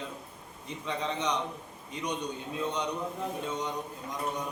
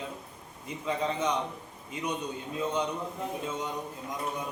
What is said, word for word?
దీని ప్రకారంగా ఈరోజు ఎంఈఓ గారు, ఎంపీడీఓ గారు, ఎంఆర్ఓ గారు